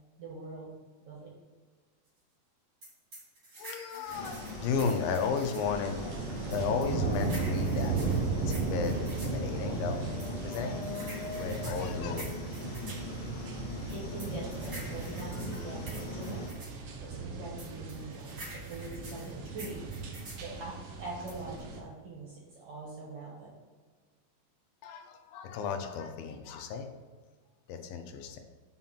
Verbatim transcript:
June, I always wanted, I always meant to read that. It's in bed, maningning daw. Isn't it? Where all the ecological themes, you say? That's interesting.